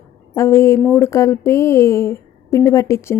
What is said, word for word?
అవి మూడు కలిపి పిండి పట్టించింది.